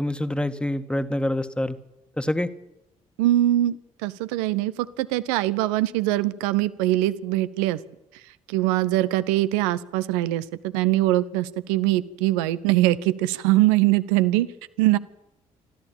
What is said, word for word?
तुम्ही सुधारायची प्रयत्न करत असाल, तसं काही? अं, तसं तर काही नाही. फक्त त्याच्या आई-बाबांशी जर का मी पहिलेच भेटले असते किंवा जर का ते इथे आसपास राहिले असते, तर त्यांनी ओळखलं असतं, की मी इतकी वाईट नाही आहे, की ते सहा महिने त्यांनी ना